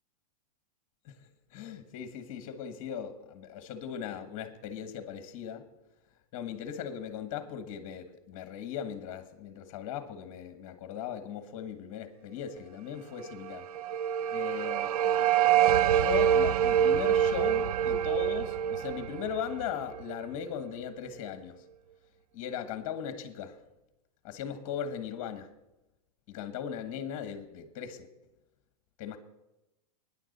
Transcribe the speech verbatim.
Sí, sí, sí, yo coincido. Yo tuve una, una experiencia parecida. No, me interesa lo que me contás porque me, me reía mientras, mientras hablabas porque me, me acordaba de cómo fue mi primera experiencia, que también fue similar. Eh, fue el primer show de todos. O sea, mi primera banda la armé cuando tenía trece años. Y era, cantaba una chica. Hacíamos covers de Nirvana. Y cantaba una nena de, de trece. Temas